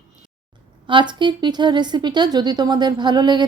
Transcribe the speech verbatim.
আজকের পিঠার রেসিপিটা যদি তোমাদের ভালো লেগে